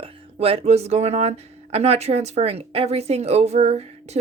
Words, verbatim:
what was going on. I'm not transferring everything over to